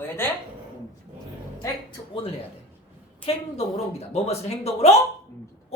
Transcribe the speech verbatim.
해야 돼? act on을 해야 돼. 행동으로 옮기다. 뭐뭇을 행동으로